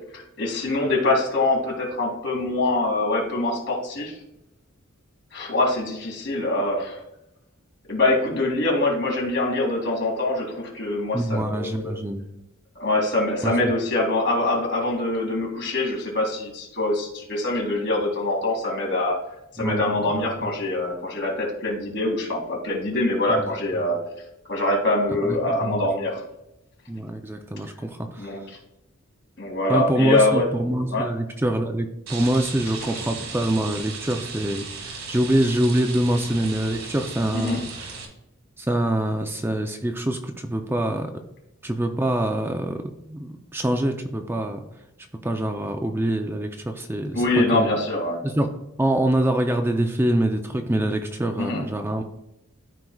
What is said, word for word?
Et sinon, des passe-temps peut-être un peu moins, euh, ouais, un peu moins sportifs. Ouais, c'est difficile. Euh, et bah écoute, de lire, moi, moi j'aime bien lire de temps en temps. Je trouve que moi ça Ouais, me, j'imagine. ouais, ça, m- ça Ouais, m'aide aussi avant, av- av- avant de, de me coucher. Je sais pas si, si toi aussi tu fais ça, mais de lire de temps en temps, ça m'aide à, ça m'aide à ouais, m'endormir quand j'ai euh, quand j'ai la tête pleine d'idées, ou je enfin pas pleine d'idées, mais voilà, quand j'ai euh, quand j'arrive pas à me à, à m'endormir. ouais, exactement, je comprends. Donc, donc Ouais, voilà. pour moi Et aussi, euh, ouais, pour moi aussi, la ouais. lecture, la lec- pour moi aussi, je comprends totalement la lecture. C'est, j'ai oublié, j'ai oublié de le mentionner, mais la lecture, c'est un, Mhm. c'est un- c'est c'est quelque chose que tu peux pas, tu peux pas euh, changer, tu peux pas, tu peux pas genre euh, oublier la lecture. C'est, c'est pas Oui, non, comme, bien sûr. bien Ouais. sûr, on, on adore regarder des films et des trucs, mais la lecture, euh, Mhm. genre, hein,